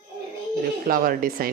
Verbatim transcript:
ഒരു flower design